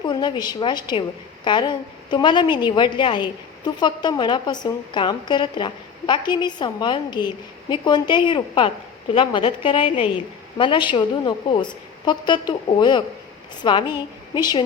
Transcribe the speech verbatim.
पूर्ण विश्वास ठेव, कारण तुम्हाला मी निवडले आहे. तू फक्त मनापासून काम करत राहा, बाकी मी सांभाळून घेईल. मी कोणत्याही रूपात तुला मदत करायला येईल. मला शोधू नकोस, फक्त तू ओळख. स्वामी, मी शून्य